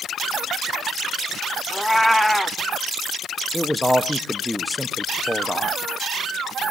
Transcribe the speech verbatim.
It was all he could do, simply hold on.